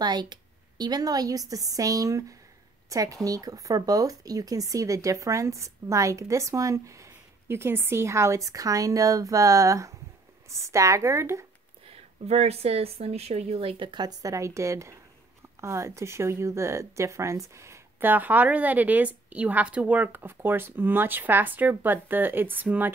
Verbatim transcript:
like, even though I use the same technique for both, you can see the difference. Like this one, you can see how it's kind of uh, staggered versus, let me show you like the cuts that I did uh, to show you the difference. The hotter that it is, you have to work, of course, much faster, but the it's much